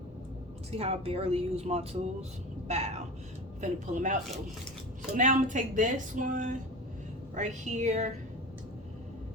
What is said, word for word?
See how I barely use my tools? Bow. I'm finna pull them out though. So now I'm gonna take this one right here